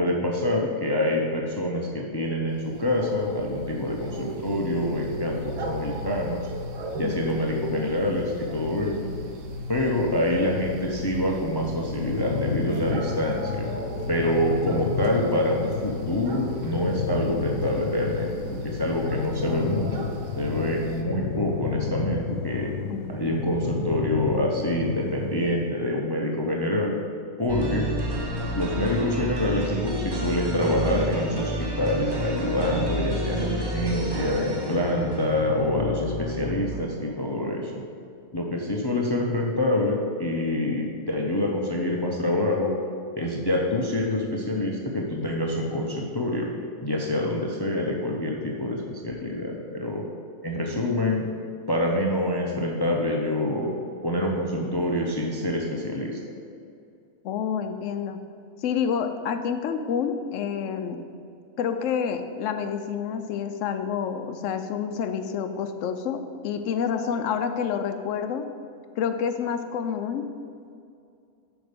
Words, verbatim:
Puede pasar que hay personas que tienen en su casa algún tipo de consultorio, encantos angelicanos, y haciendo médicos generales y todo eso, pero ahí la gente sí va con más facilidad debido a la distancia, pero como tal para un futuro no es algo rentable realmente, porque es algo que no se ve mucho, se ve muy poco honestamente que haya un consultorio así dependiente de un médico general, porque los médicos generales sí suelen trabajar en los hospitales, ayudando a la planta o a los especialistas y todo eso. Lo que sí suele ser rentable y te ayuda a conseguir más trabajo es ya tú siendo especialista que tú tengas un consultorio, ya sea donde sea, de cualquier tipo de especialidad. Pero en resumen, para mí no es rentable yo poner un consultorio sin ser especialista. Oh, entiendo. Sí, digo, aquí en Cancún, eh, creo que la medicina sí es algo, o sea, es un servicio costoso y tienes razón, ahora que lo recuerdo, creo que es más común